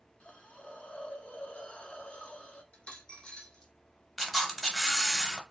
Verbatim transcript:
(no speech)